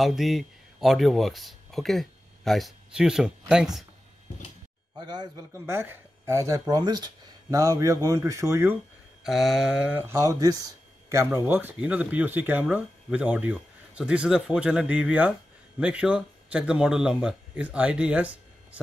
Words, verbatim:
how the audio works. Okay guys, see you soon. Thanks. Hi guys, welcome back. As I promised, now we are going to show you uh, how this camera works. You know, the P O C camera with audio. So this is a four channel D V R. Make sure check the model number is I D S